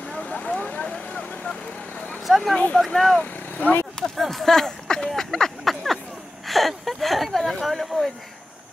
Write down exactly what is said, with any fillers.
Saan na hubag na ako? Dahil ba nakaulapod?